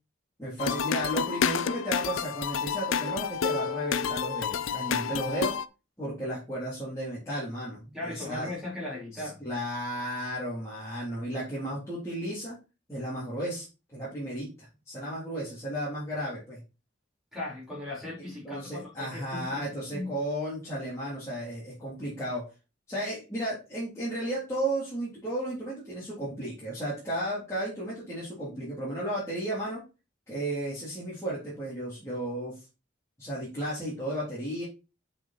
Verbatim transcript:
Me fácil. Mira, lo primerito que te va a pasar cuando empieces a tocar el bajo es que te va a reventar los dedos, dañarte los dedos, porque las cuerdas son de metal, mano. Claro, y son más gruesas que las de guitarra. Claro, mano. Y la que más tú utilizas es la más gruesa, que es la primerita. Esa es la más gruesa, esa es la más grave, pues. Claro, y cuando le haces el pizzicato. Entonces, ajá, entonces, cónchale, mano, o sea, es, es complicado. O sea, eh, mira, en, en realidad todos, sus, todos los instrumentos tienen su complique. O sea, cada, cada instrumento tiene su complique. Por lo menos la batería, mano, que ese sí es muy fuerte, pues yo, yo, o sea, di clases y todo de batería.